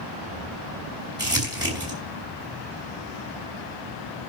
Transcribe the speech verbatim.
(no speech)